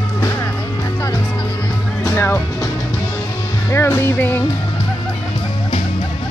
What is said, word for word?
I thought it was coming in. No. They're leaving.